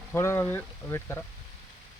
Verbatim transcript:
थोडा वेळ वेट करा.